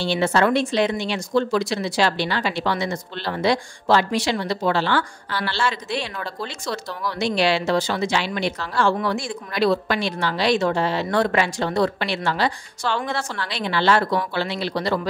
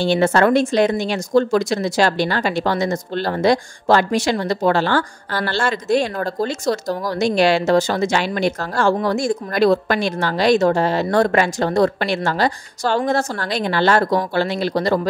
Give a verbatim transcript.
நீங்கள் இந்த சரௌண்டிங்ஸில் இருந்தீங்க, இந்த ஸ்கூல் பிடிச்சிருந்துச்சு அப்படின்னா கண்டிப்பாக வந்து இந்த ஸ்கூலில் வந்து இப்போ அட்மிஷன் வந்து போடலாம். நல்லா இருக்குது. என்னோடய கொலீக்ஸ் ஒருத்தவங்க வந்து இங்கே இந்த வருஷம் வந்து ஜாயின் பண்ணியிருக்காங்க. அவங்க வந்து இதுக்கு முன்னாடி ஒர்க் பண்ணியிருந்தாங்க, இதோட இன்னொரு பிரான்ச்சில் வந்து ஒர்க் பண்ணியிருந்தாங்க. ஸோ அவங்க தான் சொன்னாங்க இங்கே நல்லாயிருக்கும், குழந்தைங்களுக்கு வந்து ரொம்ப